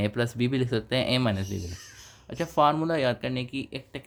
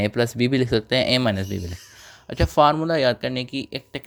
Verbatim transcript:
ए plus B भी लिख सकते हैं, ए माइनस बी भी लिख। अच्छा, फार्मूला याद करने की एक टेक